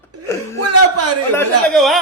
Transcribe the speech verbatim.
Wala pare. Wala, wala. Siya nagawa.